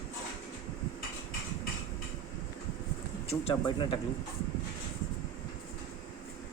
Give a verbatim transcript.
चुपचाप बैठणं टाकली.